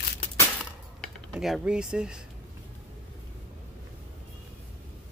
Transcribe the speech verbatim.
I got Reese's.